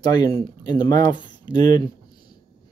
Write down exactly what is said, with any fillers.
Staying in the mouth good.